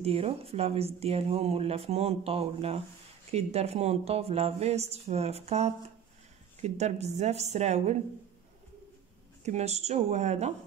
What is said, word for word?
ديرو في لافيست ديالهم ولا في مونطو ولا كيدار في مونطو في لافيست في, في كاب كيدار بزاف السراول كما شفتوا. هو هذا